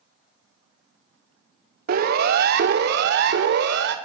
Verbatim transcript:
(no speech)